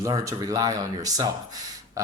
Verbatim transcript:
learn to rely on yourself.